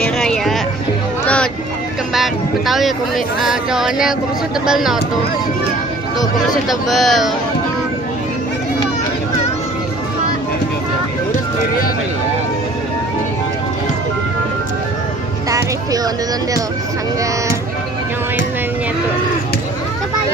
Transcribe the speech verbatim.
Raya. No, kembar Betawi kumi, uh, cowoknya kumisnya tebal no tuh. Tuh kumisnya tebal. Kita review ondel-ondel sanggar yang lain-lainnya tuh.